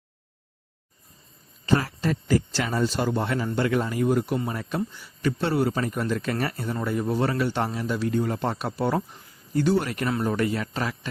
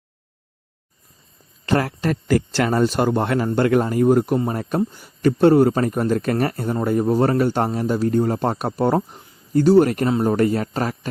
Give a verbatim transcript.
Tractor tech channel சார்பாக நண்பர்கள் அனைவருக்கும் வணக்கம். டிப்பர் விற்பனைக்கு வந்திருக்கேங்க. இதனுடைய விவரங்கள் தாங்க இந்த வீடியோவில் பார்க்க போகிறோம். இதுவரைக்கும் நம்மளுடைய டிராக்டர்